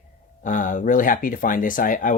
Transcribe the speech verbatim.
Uh, really happy to find this. I, I